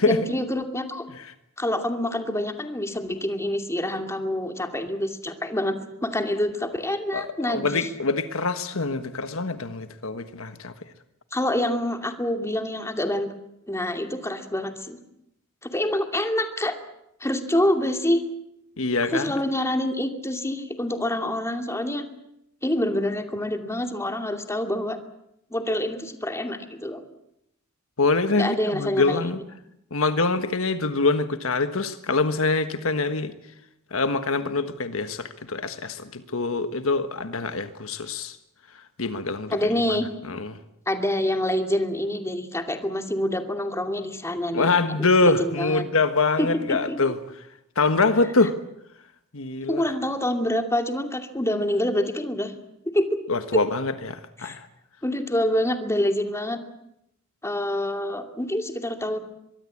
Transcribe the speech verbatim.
Dan peer group-nya tuh, kalau kamu makan kebanyakan bisa bikin ini sih, rahang kamu capek juga sih, capek banget makan itu, tapi enak, Berarti najis. berarti keras banget, keras banget dong itu kalau bikin rahang capek itu. Kalau yang aku bilang yang agak bantu, nah itu keras banget sih. Tapi emang enak, Kak. Harus coba sih. Iya Aku kan? selalu nyaranin itu sih untuk orang-orang, soalnya ini benar-benar recommended banget, semua orang harus tahu bahwa model ini tuh super enak gitu loh. Boleh deh, Nggak ada yang rasanya Magelang. kayak gitu. Magelang nanti kayaknya itu duluan aku cari. Terus kalau misalnya kita nyari eh, makanan penutup kayak dessert gitu, es es gitu, itu ada nggak yang khusus di Magelang tuh Ada kayak nih, gimana? Hmm. ada yang legend ini dari kakekku masih muda pun nongkrongnya di sana nih. Waduh, Legend banget. mudah banget gak tuh? Tahun berapa tuh? Aku Gila. kurang tahu tahun berapa, cuman kakekku udah meninggal, berarti kan udah Wah, tua banget ya. udah tua banget, udah legend banget. Eh mungkin sekitar tahun